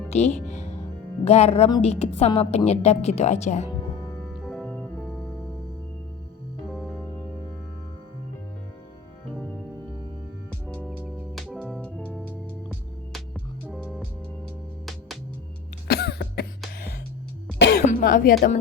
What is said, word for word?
putih, garam dikit sama penyedap gitu aja. Maaf ya teman